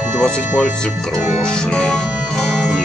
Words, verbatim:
двадцать пальцев крошек.